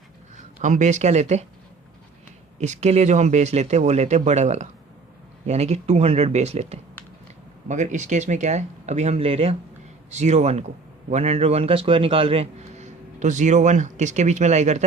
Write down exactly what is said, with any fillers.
हम बेस क्या लेते, इसके लिए जो हम बेस लेते वो लेते बड़े वाला, यानी कि टू हंड्रेड बेस लेते। मगर इस केस में क्या है, अभी हम ले रहे हैं ज़ीरो वन को, वन हंड्रेड वन का स्क्वायर निकाल रहे हैं, तो ज़ीरो वन किसके बीच में लाई करता